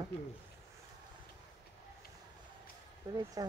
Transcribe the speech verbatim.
それちゃん